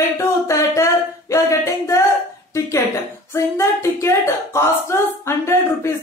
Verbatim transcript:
Going to theatre, we are getting the ticket. So in the ticket costs us one hundred rupees.